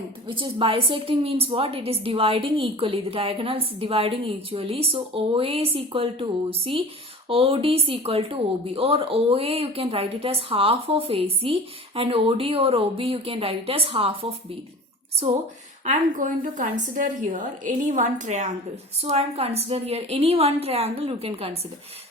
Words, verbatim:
which is bisecting means what? It is dividing equally. The diagonals dividing equally. So O A is equal to O C. O D is equal to O B, or O A you can write it as half of A C, and O D or O B you can write it as half of B D. So I am going to consider here any one triangle. So I am consider here any one triangle you can consider.